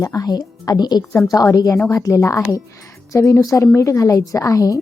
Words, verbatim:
आहे आणि एक चमचा ऑरिगॅनो घातलेला आहे. चवीनुसार मीठ घालायचं आहे.